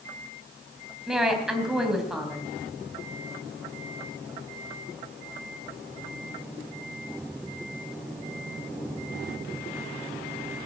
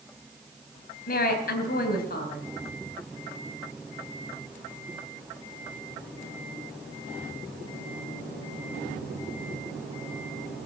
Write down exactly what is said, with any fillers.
Mary, I'm going with Father.